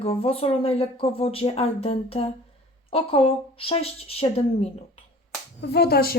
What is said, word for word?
w osolonej lekko wodzie al dente około sześć siedem minut. Woda się